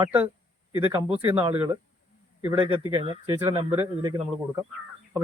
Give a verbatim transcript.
പാട്ട് ഇത് കമ്പോസ് ചെയ്യുന്ന ആളുകൾ ഇവിടേക്ക് എത്തിക്കഴിഞ്ഞാൽ ചേച്ചിയുടെ നമ്പർ ഇതിലേക്ക് നമ്മൾ കൊടുക്കാം.